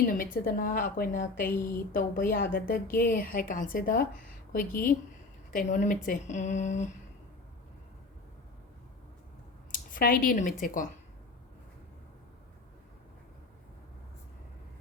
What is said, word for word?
नुमित्सदना अकोइना कई तौबा यागदगे हाय कांसेदा अखोइगी कइनो नुमित्से फ्राइडे नुमित्से को